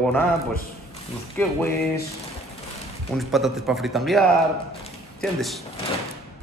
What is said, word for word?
Luego nada, pues unos kiwis, unes patates para fritanguear, ¿entiendes?